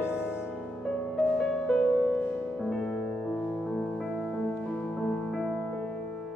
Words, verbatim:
(no speech)